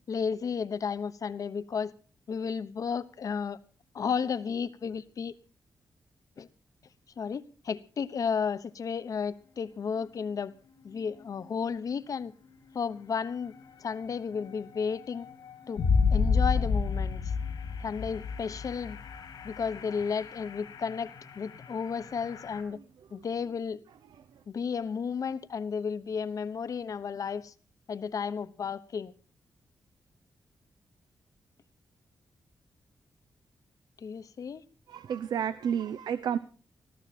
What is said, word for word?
lazy at the time of Sunday, because we will work uh, all the week. We will be sorry hectic uh, situa- uh, hectic work in the we- uh, whole week, and for one Sunday we will be waiting to enjoy the moments. Sunday is special because they let us reconnect with ourselves, and they will be a moment and there will be a memory in our lives at the time of working. Do you see? Exactly. I come.